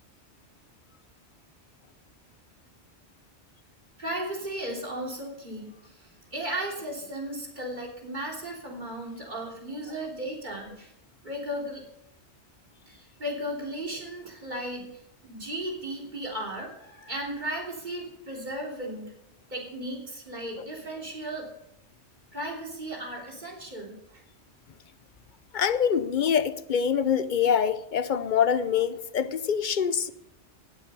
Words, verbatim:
Privacy is also key. A I systems collect massive amounts of user data. Recog- Regulations like G D P R and privacy preserving techniques like differential privacy are essential. And we need explainable A I if a model makes a decisions